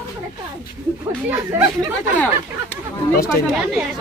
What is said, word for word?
কত